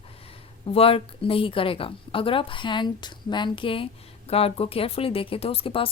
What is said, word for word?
Work नहीं करेगा। अगर आप हैंग्ड मैन के कार्ड को केयरफुली देखें तो उसके पास